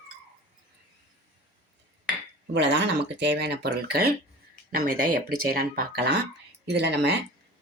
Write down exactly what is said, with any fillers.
இவ்வளோதான் நமக்கு தேவையான பொருட்கள். நம்ம இதை எப்படி செய்யலான்னு பார்க்கலாம். இதில் நம்ம